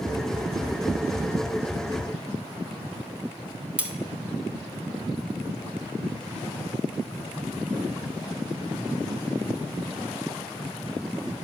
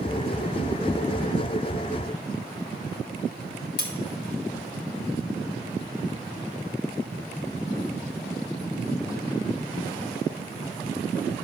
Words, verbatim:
(no speech)